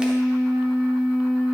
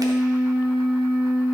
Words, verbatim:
(no speech)